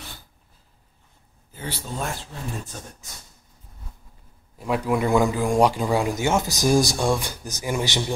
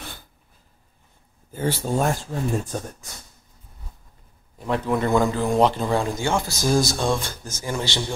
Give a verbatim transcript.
There's the last remnants of it. You might be wondering what I'm doing walking around in the offices of this animation building.